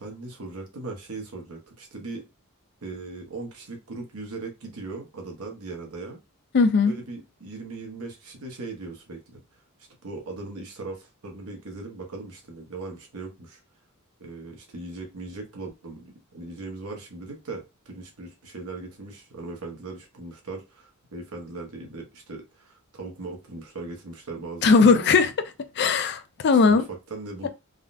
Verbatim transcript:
Ben ne soracaktım? Ben şeyi soracaktım. İşte bir e, on kişilik grup yüzerek gidiyor adadan diğer adaya. Hı hı. Böyle bir yirmi yirmi beş kişi de şey diyor sürekli. İşte bu adanın da iç taraflarını bir gezelim bakalım işte ne, ne varmış ne yokmuş. E, işte yiyecek mi yiyecek bulalım. Yani yiyeceğimiz var şimdilik de pirinç pirinç bir şeyler getirmiş. Hanımefendiler iş bulmuşlar. Beyefendiler de de işte tavuk mavuk bulmuşlar getirmişler bazıları. Tavuk. İşte Tamam. mutfaktan ne bul